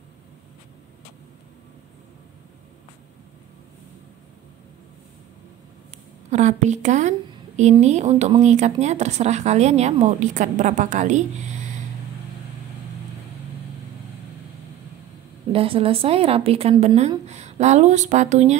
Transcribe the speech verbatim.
Rapikan. Ini untuk mengikatnya terserah kalian ya, mau diikat berapa kali. Udah selesai, rapikan benang, lalu sepatunya